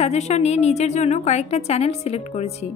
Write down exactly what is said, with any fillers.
Suggestion নিয়ে নিজের জন্য কয়েকটা চ্যানেল সিলেক্ট করেছি।